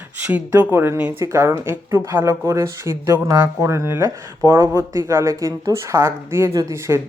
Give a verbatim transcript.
সিদ্ধ করে নিয়েছি, কারণ একটু ভালো করে সিদ্ধ না করে নিলে পরবর্তীকালে কিন্তু শাক দিয়ে যদি সেদ্ধ